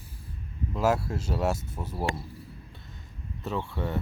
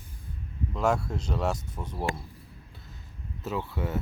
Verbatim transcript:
blachy, żelastwo, złom, trochę